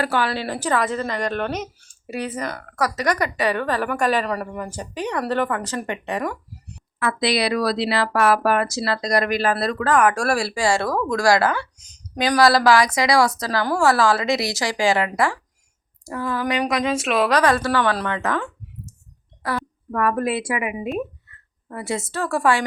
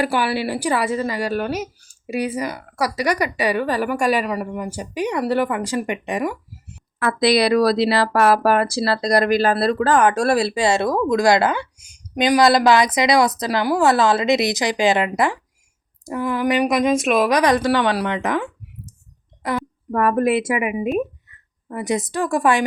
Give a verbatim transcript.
Colony నుంచి రాజేంద్ర నగర్లోని reason కొత్తగా కట్టారు వెలమ కళ్యాణ మండపం అని చెప్పి అందులో ఫంక్షన్ పెట్టారు. అత్తయ్య గారు, వదిన, పాప, చిన్న అత్తగారు వీళ్ళందరూ కూడా ఆటోలో వెళ్ళిపోయారు గుడివాడ. మేము వాళ్ళ బ్యాక్ సైడే వస్తున్నాము, వాళ్ళు ఆల్రెడీ రీచ్ అయిపోయారంట. మేము కొంచెం స్లోగా వెళ్తున్నాం అన్నమాట. బాబు లేచాడండి, జస్ట్ ఒక ఫైవ్